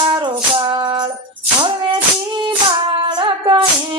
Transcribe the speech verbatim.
તારો કાળ હવેથી બાળકને